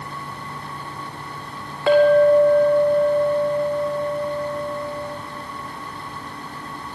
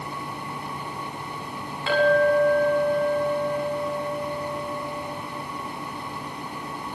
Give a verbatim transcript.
(no speech)